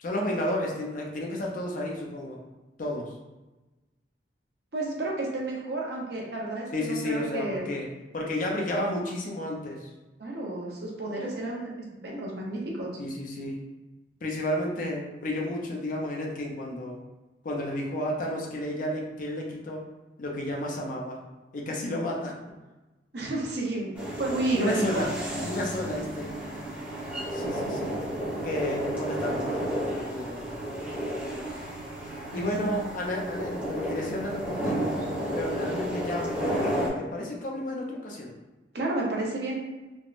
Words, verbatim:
Son los Vengadores, tienen tienen que estar todos ahí, supongo. Todos. Pues espero que esté mejor, aunque la verdad es Sí, que sí, no sí, o creo sea, que, porque, porque ya brillaba muchísimo antes. claro, sus poderes eran estupendos, Sí, magníficos. sí, sí. Principalmente brilló mucho, digamos, en Endgame cuando, cuando le dijo a Thanos que, ella le, que él le quitó lo que ella más amaba y casi lo mata. Sí, fue muy Una sola, irónico. una sola este. Sí, sí, sí. Que completamente. Y bueno, Ana, me interesó hablar contigo, pero realmente ya me parece que hablemos en otra ocasión. Claro, me parece bien.